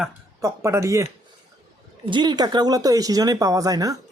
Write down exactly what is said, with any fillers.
টকপাটা দিয়ে জিরির কাঁকড়াগুলো তো এই সিজনে পাওয়া যায় না।